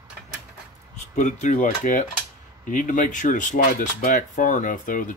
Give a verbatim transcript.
Just put it through like that. You need to make sure to slide this back far enough though that